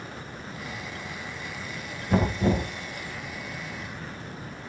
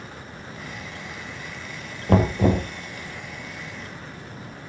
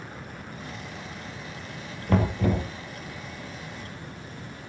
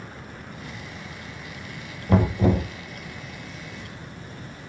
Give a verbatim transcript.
(no speech)